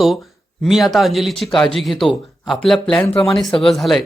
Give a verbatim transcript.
मी आता अंजलीची काळजी घेतो. आपल्या प्लॅनप्रमाणे सगळं झालंय.